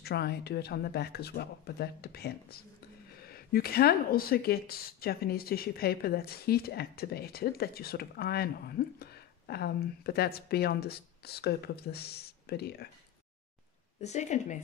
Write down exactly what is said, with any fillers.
try do it on the back as well, but that depends. You can also get Japanese tissue paper that's heat activated, that you sort of iron on, um, but that's beyond the scope of this video. The second method